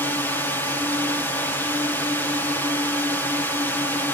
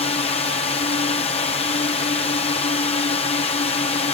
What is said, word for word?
(no speech)